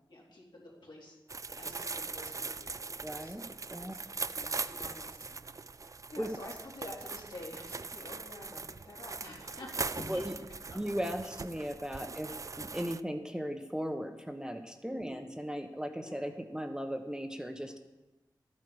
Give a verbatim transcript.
Yeah, keeping the place. Right. Yeah. Yeah, so I still do that to this day. Well, you, you asked me about if anything carried forward from that experience, and I, like I said, I think my love of nature just